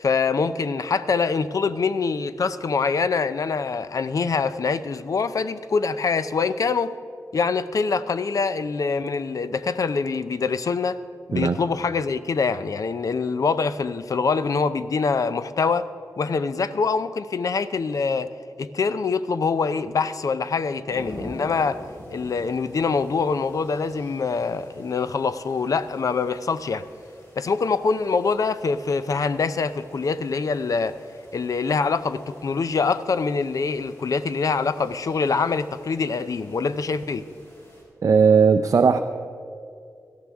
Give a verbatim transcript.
فممكن حتى لا ان طلب مني تاسك معينه ان انا انهيها في نهايه اسبوع، فدي بتكون ابحاث، وان كانوا يعني قله قليله من الدكاتره اللي بيدرسوا لنا بيطلبوا حاجه زي كده. يعني يعني الوضع في في الغالب ان هو بيدينا محتوى واحنا بنذاكره، او ممكن في نهايه الترم يطلب هو ايه بحث ولا حاجه يتعمل، انما انه يدينا موضوع والموضوع ده لازم ان نخلصه لا، ما, ما بيحصلش يعني. بس ممكن ما يكون الموضوع ده في في, في هندسه، في الكليات اللي هي اللي لها علاقه بالتكنولوجيا اكتر من اللي ايه الكليات اللي لها علاقه بالشغل العملي التقليدي القديم، ولا انت شايف ايه؟ أه بصراحه